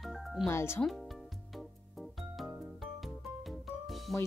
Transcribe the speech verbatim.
उमाल्छौँ।